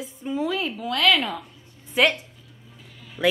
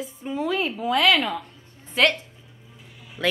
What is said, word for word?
Es muy bueno. Sit.